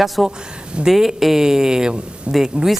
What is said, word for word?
caso de, eh, de Luis